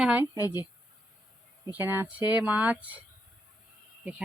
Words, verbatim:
হয়। এই যে এখানে আছে মাছ।